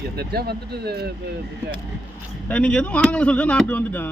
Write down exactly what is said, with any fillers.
எந்திரிச்சா வந்துட்டு நீங்கள் எதுவும் வாங்கணும்னு சொல்லிட்டு நான் அப்படி வந்துட்டேன்.